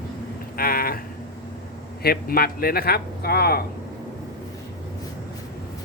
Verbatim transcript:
อ่าเห็บหมัดเลยนะครับก็